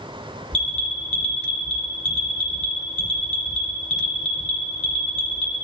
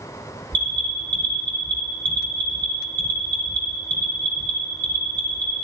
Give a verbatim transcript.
(no speech)